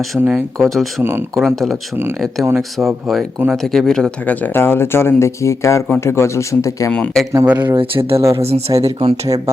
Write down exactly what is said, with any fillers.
শুনে গজল শুনুন, কোরআন তেলাওয়াত শুনুন, এতে অনেক সওয়াব হয়, গুনাহ থেকে বিরত থাকা যায়। তাহলে চলেন দেখি কার কণ্ঠে গজল শুনতে কেমন। এক নম্বরে রয়েছে দেলোয়ার হোসেন সাঈদীর কণ্ঠে